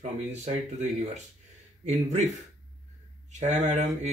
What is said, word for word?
from inside to the universe. In brief, Chhaya Madam is